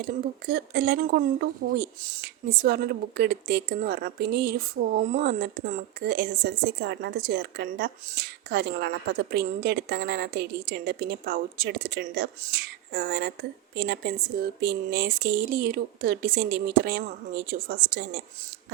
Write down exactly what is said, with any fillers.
Book എല്ലാവരും കൊണ്ടുപോയി. Miss പറഞ്ഞൊരു ബുക്ക് എടുത്തേക്കെന്ന് പറഞ്ഞു. അപ്പോൾ ഇനി ഈ ഫോം വന്നിട്ട് നമുക്ക് എസ് എസ് എൽ സി കാർഡിനകത്ത് ചേർക്കേണ്ട കാര്യങ്ങളാണ്. അപ്പോൾ അത് പ്രിൻ്റ് എടുത്ത് അങ്ങനെ അതിനകത്ത് എഴുതിയിട്ടുണ്ട്. പിന്നെ പൗച്ച് എടുത്തിട്ടുണ്ട് അതിനകത്ത്. പിന്നെ പെൻസിൽ, പിന്നെ സ്കെയിൽ ഈ ഒരു തേർട്ടി സെൻറ്റിമീറ്റർ ഞാൻ വാങ്ങിച്ചു ഫസ്റ്റ് തന്നെ.